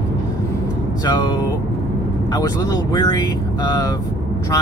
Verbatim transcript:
So I was a little weary of